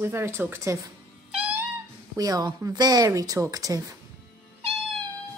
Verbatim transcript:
We're very talkative. We are very talkative.